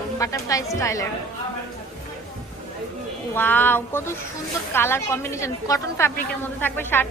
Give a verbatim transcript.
Butterfly স্টাইলের। Wow, কত সুন্দর কালার কম্বিনেশন, কটন ফ্যাব্রিকের মধ্যে থাকবে শার্ট।